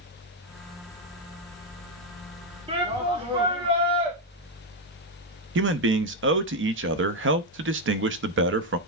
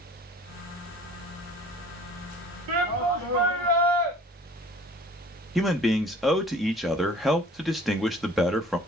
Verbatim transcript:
Human beings owe to each other help to distinguish the better from